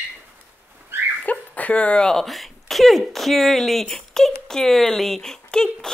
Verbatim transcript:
Good girl. Good girly. Good girly. Good